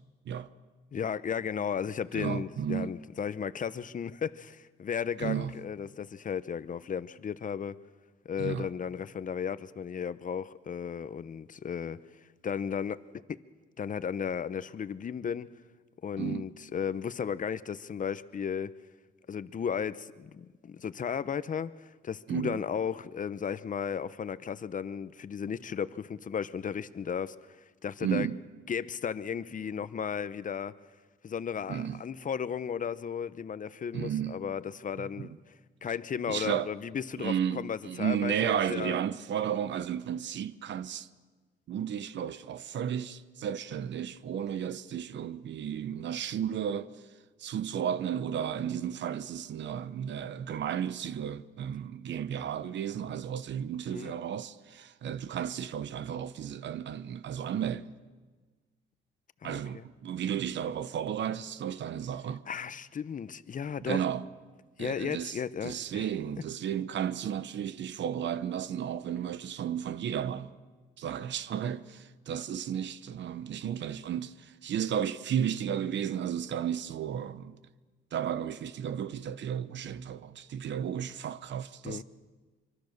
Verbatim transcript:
Ja. Ja, ja, genau. Also ich habe den, Genau. ja, Mhm. sage ich mal, klassischen Werdegang, Genau. äh, dass, dass ich halt, ja genau, auf Lehramt studiert habe, äh, Ja. dann, dann Referendariat, was man hier ja braucht, äh, und äh, dann, dann, dann halt an der, an der Schule geblieben bin und Mhm. ähm, wusste aber gar nicht, dass zum Beispiel, also du als Sozialarbeiter, dass du dann Mhm. auch, ähm, sag ich mal, auch von der Klasse dann für diese Nichtschülerprüfung zum Beispiel unterrichten darfst. Ich dachte, da Mhm. gäbe es dann irgendwie nochmal wieder besondere Mhm. Anforderungen oder so, die man erfüllen muss, Mhm. aber das war dann kein Thema Ich oder, oder wie glaube, bist du drauf gekommen? Weil nee, Sozialarbeiter ist also die ja, Anforderung, also im Prinzip kannst du dich, glaube ich, auch völlig selbstständig, ohne jetzt dich irgendwie einer Schule zuzuordnen oder in diesem Fall ist es eine, eine gemeinnützige ähm, GmbH gewesen, also aus der Jugendhilfe hm, heraus. Äh, du kannst dich, glaube ich, einfach auf diese, an, an, also anmelden. ah, Also, okay. wie du dich darauf vorbereitest, ist, glaube ich, deine Sache. Ah, stimmt, ja, doch. Genau. Ja, Äh, jetzt, jetzt, Des, ja. deswegen, deswegen kannst du natürlich dich vorbereiten lassen, auch wenn du möchtest, von, von jedermann, sage ich mal. Das ist nicht, ähm, nicht notwendig. Und hier ist, glaube ich, viel wichtiger gewesen, also ist gar nicht so, ähm, da war, glaube ich, wichtiger wirklich der pädagogische Hintergrund, die pädagogische Fachkraft, Hm. das